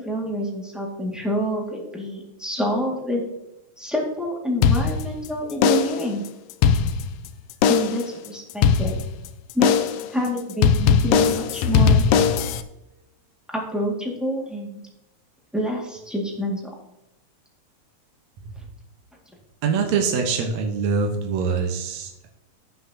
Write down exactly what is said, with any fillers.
failures in self control could be solved with simple environmental engineering. In this perspective, makes habit breaking feel much more approachable and less judgmental. Another section I loved was